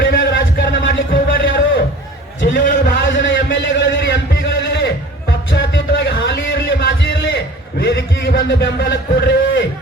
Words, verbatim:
ರಾಜಕಾರಣ ಮಾಡ್ಲಿಕ್ಕೆ ಹೋಗ್ಬೇಡ್ರಿ. ಯಾರು ಜಿಲ್ಲೆ ಒಳಗೆ ಬಹಳ ಜನ ಎಂ ಎಲ್ ಎಗಳಿದಿರಿ, ಎಂ ಪಿಗಳಿದಿರಿ, ಪಕ್ಷಾತೀತವಾಗಿ ಹಾಲಿ ಇರ್ಲಿ ಮಾಜಿ ಇರ್ಲಿ ವೇದಿಕೆಗೆ ಬಂದು ಬೆಂಬಲ ಕೊಡ್ರಿ.